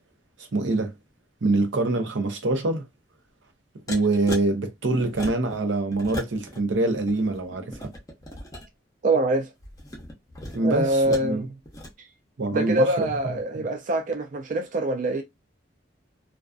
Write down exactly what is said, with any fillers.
اسمه ايه ده، من القرن الخمستاشر. وبتطل كمان على منارة الإسكندرية القديمة لو عارفها. طبعا عارف. بس آه... ده وعلى كده البحر. بقى هيبقى الساعة كام؟ احنا مش هنفطر ولا ايه؟